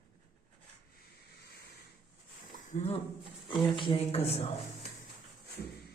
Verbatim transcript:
Ну, як я і казав.